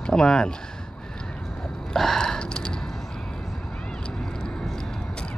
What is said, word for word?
Come on.